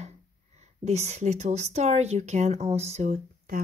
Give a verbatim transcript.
this little star, you can also tap